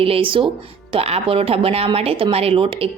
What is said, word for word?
લઈશું। તો આ પરોઠા બનાવવા માટે તમારે લોટ એક